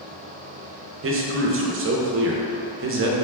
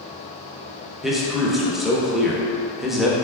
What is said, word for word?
His proofs were so clear, his evidence